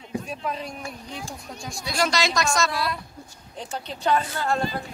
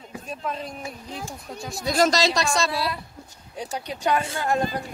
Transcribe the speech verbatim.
Dwie pary innych glifów, chociaż wyglądają tak samo. Takie czarne, ale